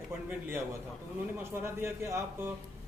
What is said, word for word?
appointment लिया हुआ था, तो उन्होंने मशवरा दिया कि आप